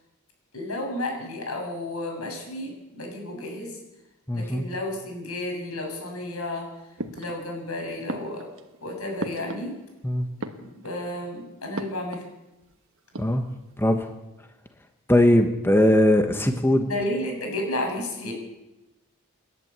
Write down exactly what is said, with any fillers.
لو مقلي او مشوي بجيبه جاهز. لكن اهم. لو سنجاري، لو صينية، لو جمبري، لو whatever يعني، إمم. آمم، أنا اللي باعمله. آه، برافو. طيب آآ sea food. دليل أنت جايب لي عريس فيه؟